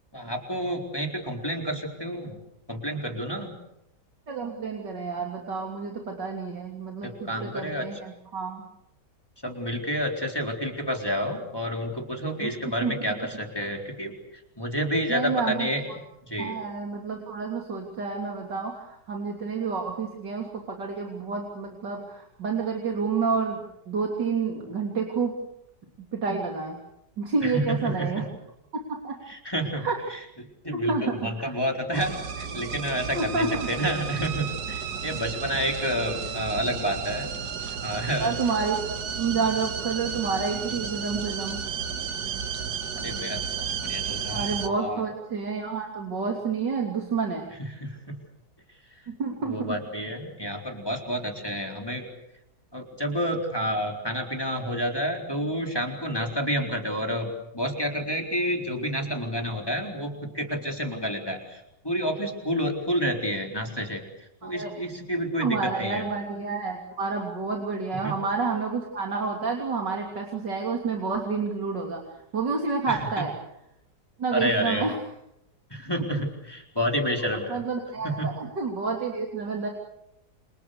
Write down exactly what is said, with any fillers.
आपको कहीं पे कंप्लेन कर सकते हो, कंप्लेन कर दो ना। क्या कंप्लेन करें यार, बताओ, मुझे तो पता नहीं है मतलब एक किस काम पे कर करेगा, रहे हैं। हाँ। सब मिलके अच्छे से वकील के पास जाओ और उनको पूछो कि इसके बारे में क्या कर सकते हैं, क्योंकि मुझे भी ज़्यादा नहीं, पता हमने नहीं है। जी। सोचा है, मतलब थोड़ा सा सोचा है, मैं बताऊं। हम जितने भी ऑफिस गए उसको पकड़ के बहुत मतलब बंद करके रूम में और दो तीन घंटे खूब पिटाई लगाए। जी, ये कैसा लगेगा? जी, बिल्कुल मन तो बहुत होता है, लेकिन ऐसा कर नहीं सकते ना। ये बचपना एक अ, अलग बात है। यार अ, तुम्हारी, तुम जहाँ जॉब कर रहे हो तुम्हारा ही ठीक है, कम से कम। अरे मेरा तो बहुत बढ़िया चल रहा है। हमारे बॉस तो और अच्छे हैं, यहाँ तो बॉस नहीं है, दुश्मन है। वो बात भी है, यहाँ पर बॉस बहुत अच्छे हैं हमें। अब जब खा, खाना पीना हो जाता है तो शाम को नाश्ता भी हम करते हैं, और बॉस क्या करते हैं कि जो भी नाश्ता मंगाना होता है वो खुद के खर्चे से मंगा लेता है। पूरी ऑफिस फुल फुल रहती है नाश्ते से, तो इस अरे, इसकी भी कोई दिक्कत तुम्हारा नहीं यार है। बढ़िया है, तुम्हारा बहुत बढ़िया है। हमारा, हमें कुछ खाना होता है तो वो हमारे पैसों से आएगा, उसमें बॉस भी इंक्लूड होगा, वो भी उसी में खाता है। इतना अरे अरे। बेशरम है। बहुत ही बेशर्म है। मतलब ऐसा बहुत ही बेशरम है।